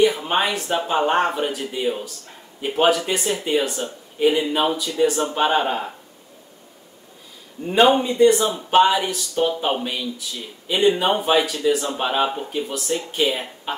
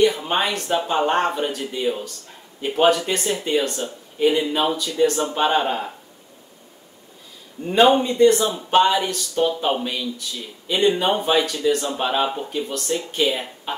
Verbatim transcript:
mais da palavra de Deus. E pode ter certeza, Ele não te desamparará. Não me desampares totalmente. Ele não vai te desamparar porque você quer